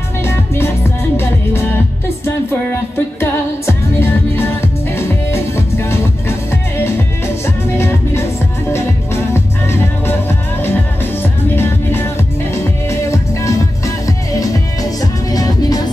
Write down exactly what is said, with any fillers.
This time for Africa. Samina, mina, eh, eh, waka, waka, eh, eh. Samina, mina, sakalewa, anawa, ah, ah. Samina, mina, eh, eh, waka, waka, eh, eh. Samina, mina.